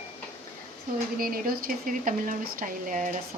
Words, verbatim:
So ఇది నేను ఈరోజు చేసేది తమిళనాడు స్టైల్ రసం.